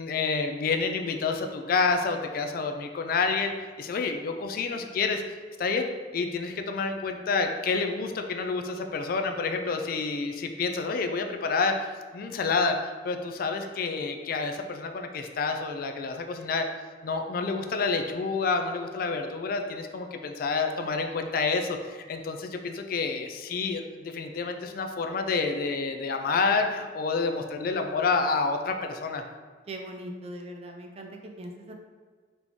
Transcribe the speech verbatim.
eh, vienen invitados a tu casa o te quedas a dormir con alguien, y dice, oye, yo cocino si quieres, está bien, y tienes que tomar en cuenta qué le gusta o qué no le gusta a esa persona. Por ejemplo, si, si piensas, oye, voy a preparar una ensalada, pero tú sabes que, que a esa persona con la que estás o la que le vas a cocinar no, no le gusta la lechuga, no le gusta la verdura, tienes como que pensar, tomar en cuenta eso. Entonces yo pienso que sí, definitivamente es una forma de, de, de amar o de demostrarle el amor a, a otra persona. Qué bonito, de verdad, me encanta que pienses así.